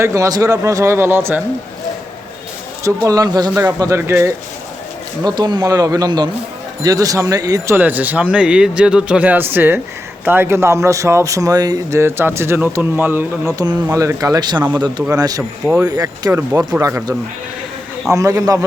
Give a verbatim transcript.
আশা করি আপনারা সবাই ভালো আছেন। চুকমল্লান ফ্যাশন থেকে আপনাদেরকে নতুন মালের অভিনন্দন। যেহেতু সামনে ঈদ চলে আসছে, সামনে ঈদ যেহেতু চলে আসছে তাই কিন্তু আমরা সব সময় যে চাচ্ছি যে নতুন মাল নতুন মালের কালেকশান আমাদের দোকানে এসে বই একেবারে ভরপুর রাখার জন্য। আমরা কিন্তু